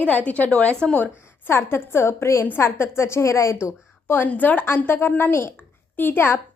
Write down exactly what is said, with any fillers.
तिच्या डोळ्यासमोर सार्थकचं प्रेम, सार्थकचा चेहरा येतो. पण जड अंतकरणाने ती त्या